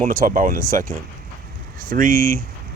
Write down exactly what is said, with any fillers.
I want to talk about in a second. Three